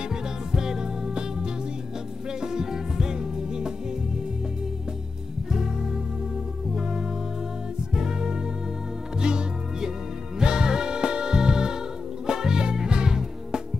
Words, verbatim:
you don't afraid of the dizzy, afraid of me. Who was good? Do you know what you know?